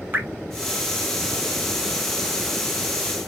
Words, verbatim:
(no speech)